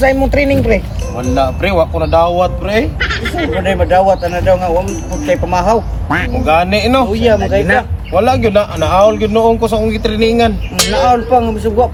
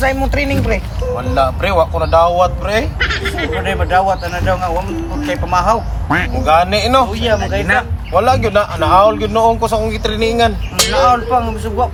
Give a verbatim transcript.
Sa imong training pre? Wala pre, wa ko na dawat pre. Wala na madawat ana daw nga wa mo kay pamahaw. Mo gani no. Uya mo kay na. Wala gyud na nahaol gyud noong ko sa akong gitrainingan. Nahaol pa nga bisugwa